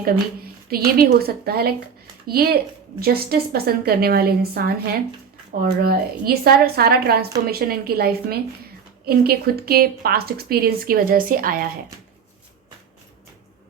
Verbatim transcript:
कभी, तो ये भी हो सकता है। लाइक ये जस्टिस पसंद करने वाले इंसान हैं और ये सारा सारा ट्रांसफॉर्मेशन इनकी लाइफ में इनके खुद के पास्ट एक्सपीरियंस की वजह से आया है।